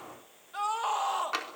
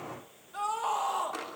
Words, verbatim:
(no speech)